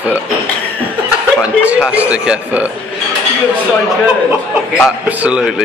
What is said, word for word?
Fantastic effort. You look so good. Absolutely.